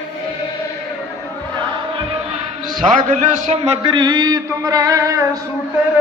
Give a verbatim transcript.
सगल समग्री तुमरे सूतर